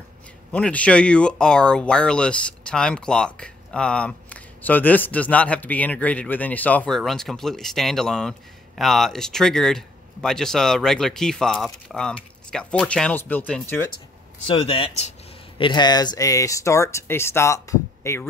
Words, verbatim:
I wanted to show you our wireless time clock. Um, so this does not have to be integrated with any software. It runs completely standalone. Uh, it's triggered by just a regular key fob. Um, it's got four channels built into it so that it has a start, a stop, a